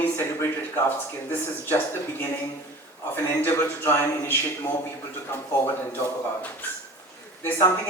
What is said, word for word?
celebrated craft skill. This is just the beginning of an endeavor to try and initiate more people to come forward and talk about this. There's something